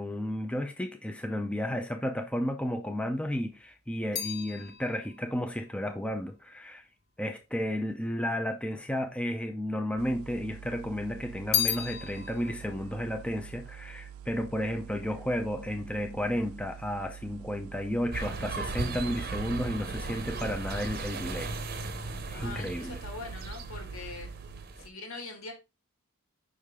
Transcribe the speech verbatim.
un joystick, él se lo envías a esa plataforma como comandos y, y, eh, y él te registra como si estuvieras jugando. Este, la latencia, eh, normalmente ellos te recomiendan que tengan menos de treinta milisegundos de latencia, pero por ejemplo yo juego entre cuarenta a cincuenta y ocho hasta sesenta milisegundos y no se siente para nada el, el delay. Es Ah, eso increíble. está bueno, ¿no? Porque si bien hoy en día